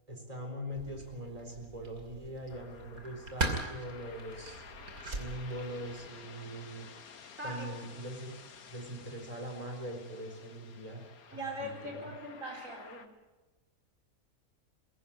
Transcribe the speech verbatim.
estábamos metidos como en la simbología y a mí me gustaba como los símbolos y también les, les interesaba la magia y por eso elegía. Y a ver, ¿qué porcentaje hay?